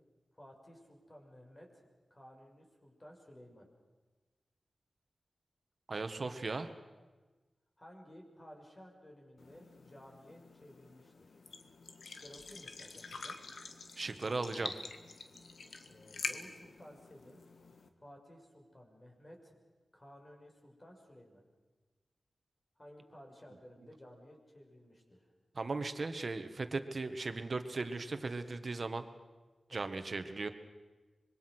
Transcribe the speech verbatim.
Fatih Sultan Mehmet, Kanuni Sultan Süleyman. Ayasofya. Hangi padişah döneminde camiye çevrilmiştir? Şıkları alacağım. Ee, Yavuz Sultan Selim, Fatih Sultan Mehmet, Kanuni Sultan Süleyman. Hangi padişah döneminde camiye çevrilmiştir? Tamam işte şey fethettiği şey bin dört yüz elli üçte fethedildiği zaman camiye çevriliyor.